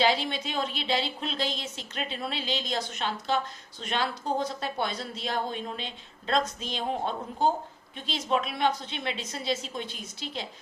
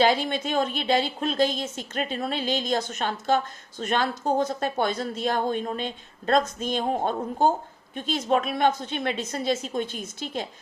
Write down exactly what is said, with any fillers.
Diary में थे और ये डायरी खुल गई, ये सीक्रेट इन्होंने ले लिया सुशांत का। सुशांत को हो सकता है पॉइजन दिया हो, इन्होंने ड्रग्स दिए हों और उनको, क्योंकि इस बॉटल में आप सोचिए मेडिसिन जैसी कोई चीज़, ठीक है,